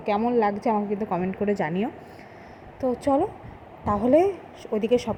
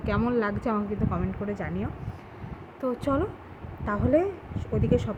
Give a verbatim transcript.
কেমন লাগছে আমাকে কিন্তু কমেন্ট করে জানিও। তো চলো তাহলে ওদিকে সব